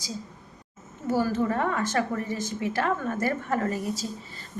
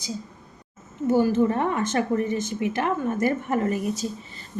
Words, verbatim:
বন্ধুরা, আশা করি রেসিপিটা আপনাদের ভালো লেগেছে।